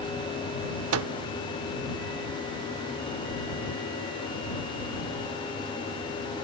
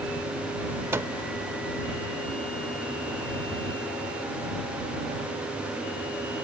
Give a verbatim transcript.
(no speech)